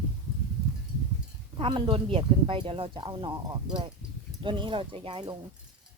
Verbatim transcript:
ถ้ามันโดนเบียดเกินไปเดี๋ยวเราจะเอาหน่อออกด้วยตัวนี้เราจะย้ายลง